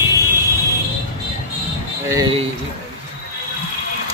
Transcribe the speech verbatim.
এই